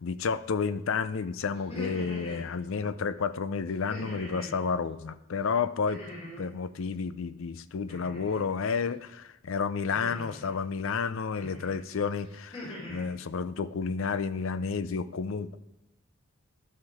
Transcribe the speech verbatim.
diciotto venti anni, diciamo che almeno tre quattro mesi l'anno me li passavo a Roma, però poi per motivi di, di studio, lavoro, eh, ero a Milano, stavo a Milano e le tradizioni, eh, soprattutto culinarie milanesi o comunque